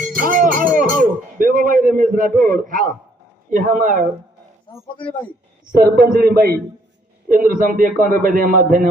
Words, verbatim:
हाओ हाओ हाओ बेगो भाई रमेश राठौड़ हाँ यहाँ सरपंच बाई सरपंच बाई केंद्र समिति एकाउंट रुपये धन्यवाद।